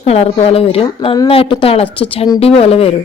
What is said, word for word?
Colour പോലെ വരും. നന്നായിട്ട് തിളച്ച് ചണ്ടി പോലെ വരും.